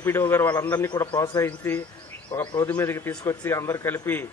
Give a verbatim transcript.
PDO గారు వాళ్ళందరినీ కూడా ప్రోత్సహించి ఒక ప్రోధి మీదకి తీసుకొచ్చి అందరు కలిపి